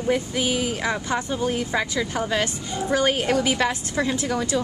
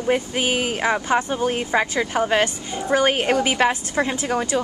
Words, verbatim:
With the uh, possibly fractured pelvis, really it would be best for him to go into a